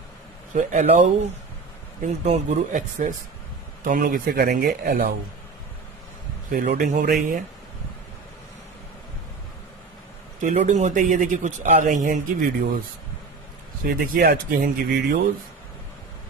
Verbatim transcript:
सो allow ringtone गुरु access, तो हम लोग इसे करेंगे अलाउ। तो ये लोडिंग हो रही है। तो ये लोडिंग होते ही ये देखिए कुछ आ गई हैं इनकी वीडियोस। तो ये देखिए आ चुकी हैं इनकी वीडियोस।